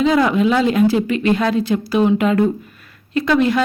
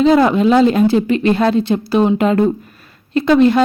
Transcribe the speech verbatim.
వెళ్ళాలి అని చెప్పి విహారీ చెప్తూ ఉంటాడు. ఇక విహారీ